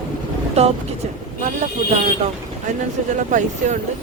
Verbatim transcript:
Top kitchen നല്ല ഫുഡാണ് കേട്ടോ, അതിനനുസരിച്ചുള്ള പൈസയുണ്ട്.